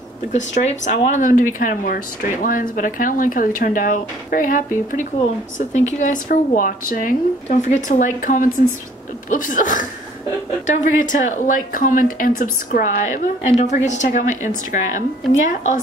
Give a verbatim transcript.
Like the stripes, I wanted them to be kind of more straight lines, but I kind of like how they turned out. Very happy, pretty cool. So thank you guys for watching. Don't forget to like, comments, and oops. Don't forget to like, comment, and subscribe. And don't forget to check out my Instagram. And yeah, I'll